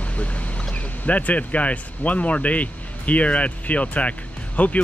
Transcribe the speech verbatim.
That's it, guys. One more day here at Field Tech. Hope you